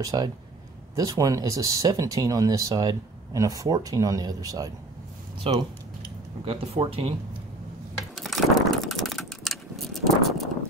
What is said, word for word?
side. This one is a seventeen on this side and a fourteen on the other side. So I've got the fourteen.